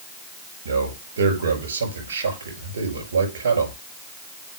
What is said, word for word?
No, their grub is something shocking, they live like cattle.